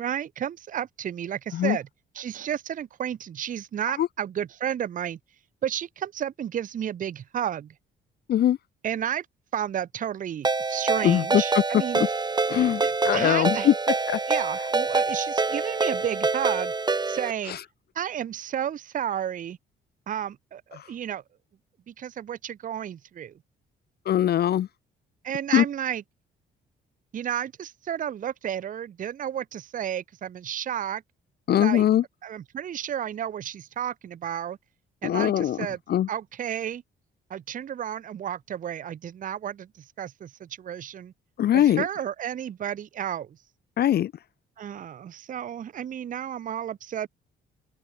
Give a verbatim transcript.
right, comes up to me, like I Mhm. said, she's just an acquaintance, she's not Mhm. a good friend of mine, but she comes up and gives me a big hug. Mhm. And I found that totally strange. I mean, the hi Uh-oh. yeah, w uh, she's giving me a big hug saying, "I am so sorry, um, uh, you know, because of what you're going through." Oh, no. And I'm like you know, I just sorta looked at her, didn't know what to say 'cause I'm in shock, 'cause I Mhm. I'm pretty sure I know what she's talking about, and I just Mm, said, mm. "Okay." I turned around and walked away, I did not want to discuss the situation with Right. her or anybody else. Right. Oh, so, I mean, now I'm all upset